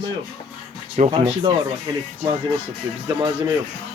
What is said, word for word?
Yok. Yok mu? Karşıda var bak, elektrik malzemesi satıyor. Bizde malzeme yok.